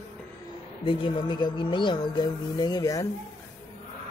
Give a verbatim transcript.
देखिए मम्मी कभी नहीं आओगे, अभी नहीं बयान।